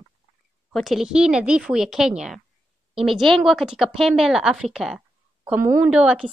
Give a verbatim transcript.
Hoteli hii nadhifu ya Kenya imejengwa katika pembe la Afrika kwa muundo wa